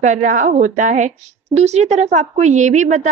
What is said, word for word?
कर रहा होता है। दूसरी तरफ आपको ये भी बता